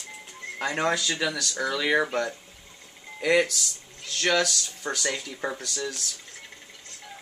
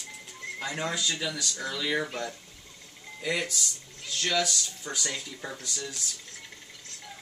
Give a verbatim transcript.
I know I should have done this earlier, but it's just for safety purposes.